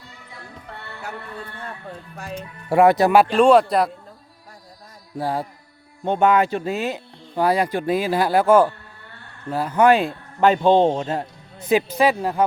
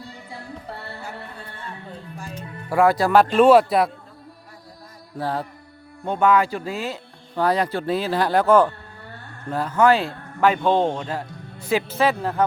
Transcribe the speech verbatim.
เราจะมัดลวดจากนะโมบายจุดนี้มายังจุดนี้นะฮะแล้วก็นะห้อยใบโพนะสิบเส้นนะครับ